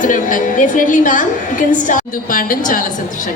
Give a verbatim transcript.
Definitely, ma'am. You can start. The Pandan Chala Santosham.